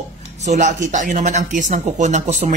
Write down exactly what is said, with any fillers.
So, la, kita nyo naman ang case ng kuko ng customer